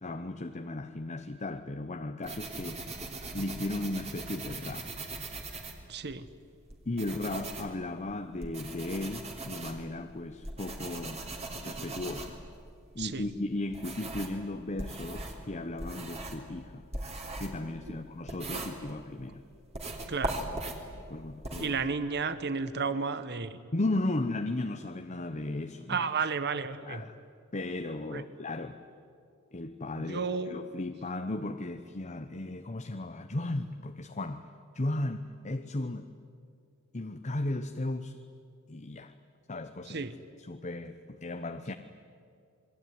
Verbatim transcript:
estaba mucho el tema de la gimnasia y tal, pero bueno, el caso es que le hicieron una especie de rap. Sí. Y el rap hablaba de, de él de una manera pues poco respetuosa. Y, sí. y, y incluyendo versos que hablaban de su hija, que también estudiaba con nosotros y que iba primero. Claro. Pues, y la niña tiene el trauma de... No, no, no, la niña no sabe nada de eso. Ah, ¿no? vale, vale, vale. Pero, claro, el padre Yo... quedó flipando porque decía, eh, ¿cómo se llamaba? Joan, porque es Juan. Joan, ets un imcagels teus. Y ya, ¿sabes? Pues sí. Súper... Era un valenciano.